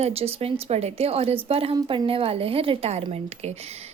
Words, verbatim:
Adjustments पढ़े थे और इस बार हम पढ़ने वाले हैं रिटायरमेंट के।